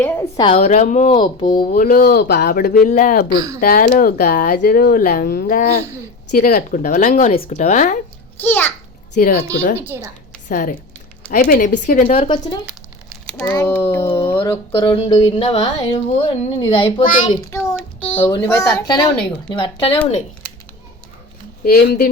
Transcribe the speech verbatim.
సౌరము, పువ్వులు, పాపడి బిళ్ళ, బుట్టాలు, గాజులు, లంగా. చీర కట్టుకుంటావా? లంగా వేసుకుంటావా? చీర కట్టుకుంటావా? సరే, అయిపోయినాయి. బిస్కెట్ ఎంతవరకు వచ్చినాయి? ఒక్క రెండు తిన్నావా నువ్వు? నీది అయిపోతుంది. నువ్వైతే అట్లనే ఉన్నాయి, నువ్వు అట్లనే ఉన్నాయి. ఏం తింటావు?